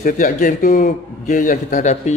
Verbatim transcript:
Setiap game tu, game yang kita hadapi